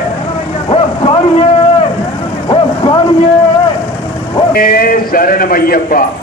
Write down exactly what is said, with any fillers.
சரணமையப்பா.